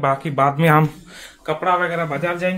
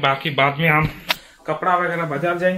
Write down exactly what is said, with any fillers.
बाकी बाद में हम कपड़ा वगैरह बाजार जाएंगे।